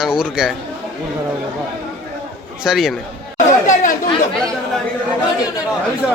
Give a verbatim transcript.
ஊருக்கு சரி என்ன